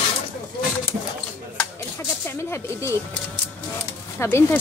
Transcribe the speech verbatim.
الحاجه بتعملها بايديك. طب انت